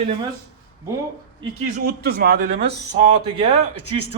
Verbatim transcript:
Modelimiz bu ikki yuz o'ttiz modelimiz, soatiga uch yuz